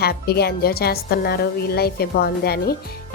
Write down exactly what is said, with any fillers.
హ్యాపీగా ఎంజాయ్ చేస్తున్నారు, వీళ్ళ లైఫే బాగుంది అని.